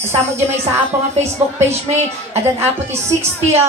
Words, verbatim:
Kasama dyan may sa apo nga Facebook page may. Adan apo ti sixty